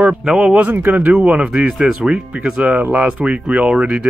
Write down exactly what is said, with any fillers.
Noah wasn't gonna do one of these this week because uh, last week we already did